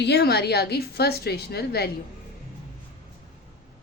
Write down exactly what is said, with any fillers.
ये हमारी आ गई फर्स्ट रेशनल वैल्यू।